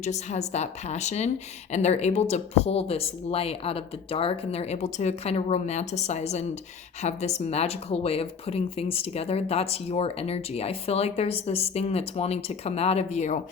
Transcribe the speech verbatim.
just has that passion, and they're able to pull this light out of the dark, and they're able to kind of romanticize and have this magical way of putting things together. That's your energy. I feel like there's this thing that's wanting to come out of you,